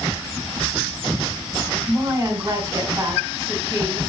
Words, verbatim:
Maya graduate bag suitcase.